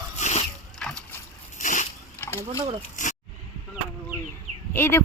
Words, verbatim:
এই দেখো